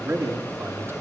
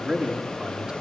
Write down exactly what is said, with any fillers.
Ready.